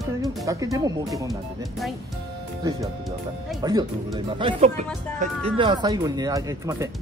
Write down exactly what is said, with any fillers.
それだけでも儲けもんなんでね。はい。ぜひやってください。はい、ありがとうございます。はい、ストップ。はい、では最後にね、あ、すみません。